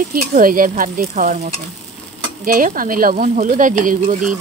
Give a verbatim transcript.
ঠিক হয়ে যায় ভাত দিয়ে খাওয়ার মতো। যাই হোক, আমি লবণ, হলুদ আর জিরের গুঁড়ো দিয়ে